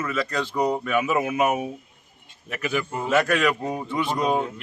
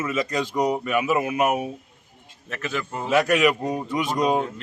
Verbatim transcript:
లెక్కేసుకో, మేము అందరం ఉన్నాము, లెక్క చెప్పు లెక్క చెప్పు చూసుకో.